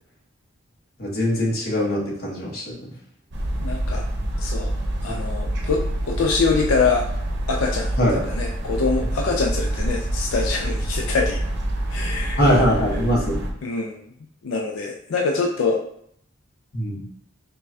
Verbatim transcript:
全然違うなって感じましたよね。なんかそうあのお年寄りから赤ちゃんとかね、はい、子供赤ちゃん連れてねスタジアムに来てたりはいはいはいいます、うん、なのでなんかちょっと、うん